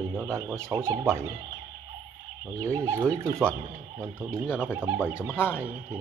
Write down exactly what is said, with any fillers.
thì nó đang có sáu chấm bảy, nó dưới dưới tiêu chuẩn, đúng ra nó phải tầm bảy chấm hai thì